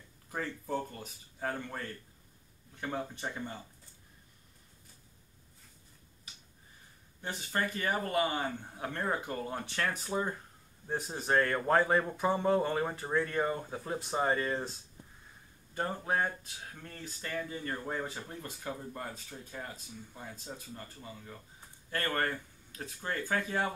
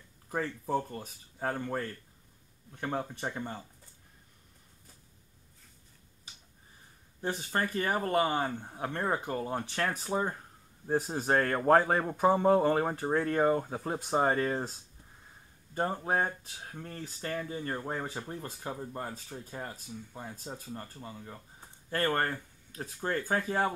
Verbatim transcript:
Great vocalist, Adam Wade. Look him up and check him out. This is Frankie Avalon, A Miracle on Chancellor. This is a, a white label promo, only went to radio. The flip side is Don't Let Me Stand in Your Way, which I believe was covered by the Stray Cats and Brian Setzer not too long ago. Anyway, it's great. Frankie Avalon.